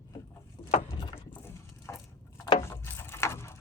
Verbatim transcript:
(no speech)